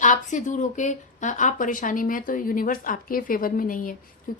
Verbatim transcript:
आपसे दूर होके आप परेशानी में है तो यूनिवर्स आपके फेवर में नहीं है, क्योंकि